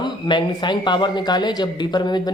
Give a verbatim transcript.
magnifying power निकाले जब D पर इमेज